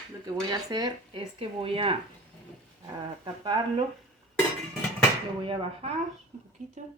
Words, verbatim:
Lo que voy a hacer es que voy a, a taparlo. Lo voy a bajar un poquito.